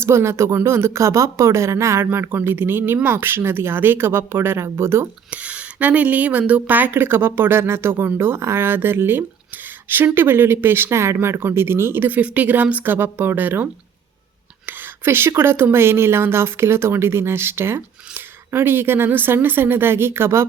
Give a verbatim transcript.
ಬೌಲ್ನ ತೊಗೊಂಡು ಒಂದು ಕಬಾಬ್ ಪೌಡರನ್ನು ಆ್ಯಡ್ ಮಾಡ್ಕೊಂಡಿದ್ದೀನಿ. ನಿಮ್ಮ ಆಪ್ಷನ್ ಅದು ಯಾವುದೇ ಕಬಾಬ್ ಪೌಡರ್ ಆಗ್ಬೋದು. ನಾನಿಲ್ಲಿ ಒಂದು ಪ್ಯಾಕ್ಡ್ ಕಬಾಬ್ ಪೌಡರ್ನ ತೊಗೊಂಡು ಅದರಲ್ಲಿ ಶುಂಠಿ ಬೆಳ್ಳುಳ್ಳಿ ಪೇಸ್ಟ್ನ ಆ್ಯಡ್ ಮಾಡ್ಕೊಂಡಿದ್ದೀನಿ. ಇದು ಫಿಫ್ಟಿ ಗ್ರಾಮ್ಸ್ ಕಬಾಬ್ ಪೌಡರು. ಫಿಶ್ ಕೂಡ ತುಂಬ ಏನಿಲ್ಲ, ಒಂದು ಹಾಫ್ ಕಿಲೋ ತೊಗೊಂಡಿದ್ದೀನಿ ಅಷ್ಟೇ. ನೋಡಿ, ಈಗ ನಾನು ಸಣ್ಣ ಸಣ್ಣದಾಗಿ ಕಬಾಬ್